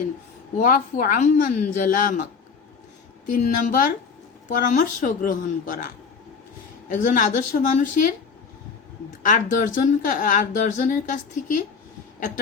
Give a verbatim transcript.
ওয়াফু আম্মান জালামাক। তিন নম্বর পরামর্শ গ্রহণ করা। একজন আদর্শ মানুষের আর দশজন আর দশজনের কাছ থেকে